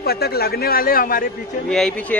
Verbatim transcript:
पतंग लगने वाले हमारे पीछे वीआईपी